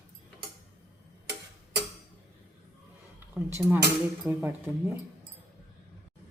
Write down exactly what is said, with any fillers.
కొంచెం ఆయిల్ ఎక్కువ పడుతుంది.